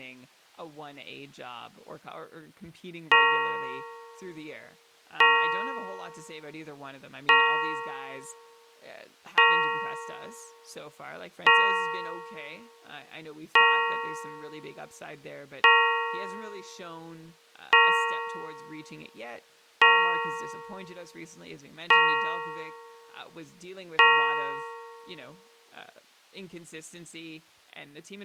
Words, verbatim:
a one A job or, or, or competing regularly through the year. Um, I don't have a whole lot to say about either one of them. I mean, all these guys uh, haven't impressed us so far. Like, Francouz has been okay. Uh, I know we've thought that there's some really big upside there, but he hasn't really shown uh, a step towards reaching it yet. Ullmark has disappointed us recently, as we mentioned. Nedeljkovic uh, was dealing with a lot of, you know, uh, inconsistency, and the team